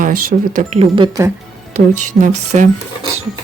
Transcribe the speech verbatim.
Що ви так любите точно все, щоб